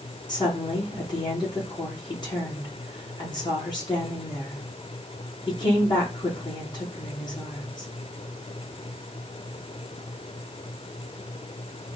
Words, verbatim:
Suddenly, at the end of the court, he turned and saw her standing there. He came back quickly and took her in his arms.